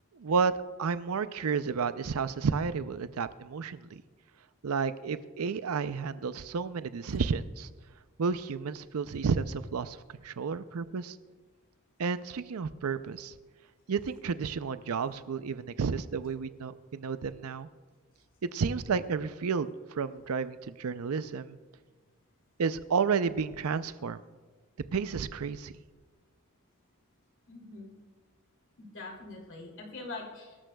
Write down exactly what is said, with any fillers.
What I'm more curious about is how society will adapt emotionally. Like, if A I handles so many decisions, will humans feel a sense of loss of control or purpose? And speaking of purpose, do you think traditional jobs will even exist the way we know we know them now? It seems like every field, from driving to journalism, is already being transformed. The pace is crazy. Mhm. Definitely. I feel like